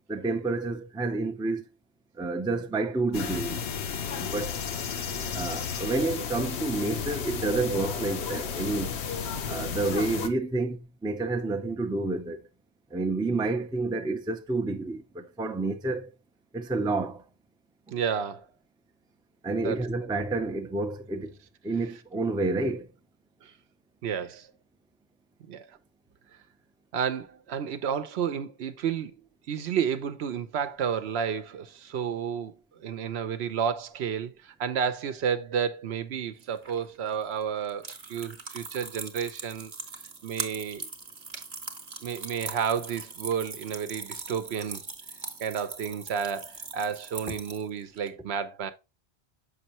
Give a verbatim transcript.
the temperature has increased uh, just by two degrees. But uh, when it comes to nature, it doesn't work like that. I mean, uh, the way we think, nature has nothing to do with it. I mean, we might think that it's just two degrees, but for nature, it's a lot. Yeah, I mean, it that's has a true. pattern. It works it in its own way, right? Yes. Yeah. and and it also im- it will easily able to impact our life, so in in a very large scale. And as you said that maybe if suppose our, our fu- future generation may, may may have this world in a very dystopian kind of things, uh, as shown in movies like Mad Max,